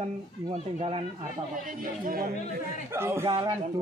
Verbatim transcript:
Iwan tinggalan apa Pak? Iwan tinggalan